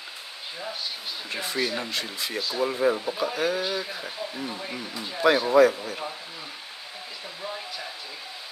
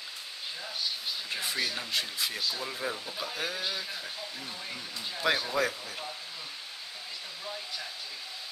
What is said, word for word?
Jeffrey nam silfia kual vel boka ek. Hmm hmm hmm. Vai vai vai.